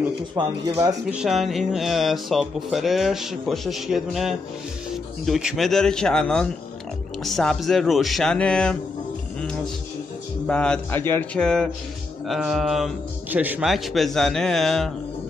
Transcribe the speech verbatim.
بلوتوث با هم دیگه وصل میشن. این ساب‌ووفرش پشتش یه دونه دکمه داره که الان سبز روشنه. بعد اگر که کشمک بزنه